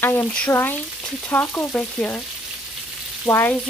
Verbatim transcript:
I am trying to talk over here. Why is